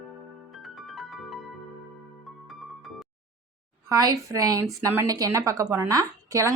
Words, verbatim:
hi friends, நம்ம இன்றைக்கி என்ன பார்க்க போகிறோன்னா கிழங்கு